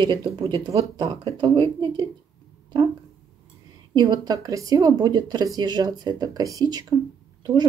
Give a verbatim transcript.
Спереду будет вот так это выглядеть. Так. И вот так красиво будет разъезжаться эта косичка. Тоже